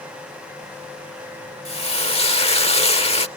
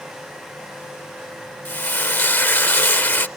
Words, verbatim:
(no speech)